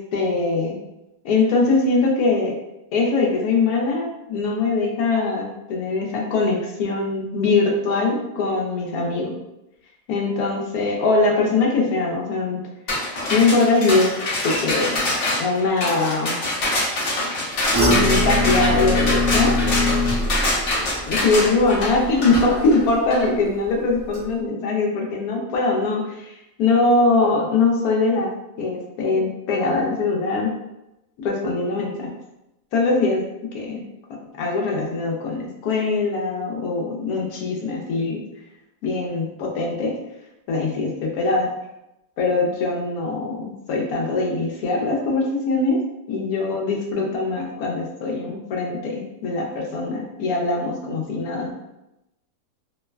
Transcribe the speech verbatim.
Este, entonces siento que eso de que soy mala no me deja tener esa conexión virtual con mis amigos. Entonces, o la persona que sea, ¿no? O sea, no importa si es de que una amistad o lo que sea. Si es mi mamá, que no me importa de que no le respondo los mensajes, porque no puedo, no, no, no soy de las que esté pegada al celular respondiendo mensajes. Solo si es que con algo relacionado con la escuela o un chisme así bien potente, pues ahí sí estoy pegada. Pero yo no soy tanto de iniciar las conversaciones y yo disfruto más cuando estoy enfrente de la persona y hablamos como si nada.